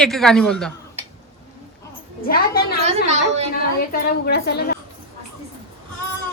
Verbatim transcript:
एक गाणी बोलता